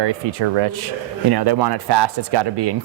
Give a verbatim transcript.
very feature rich. You know, they want it fast, it's got to be